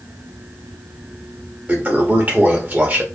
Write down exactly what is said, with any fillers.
The Gerber toilet flush